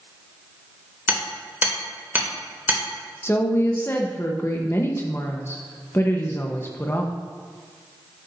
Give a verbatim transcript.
So we have said for a great many tomorrows, but it is always put off.